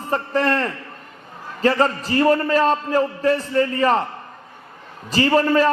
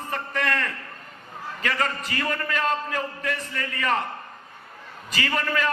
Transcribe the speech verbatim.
सकते हैं कि अगर जीवन में आपने उपदेश ले लिया, जीवन में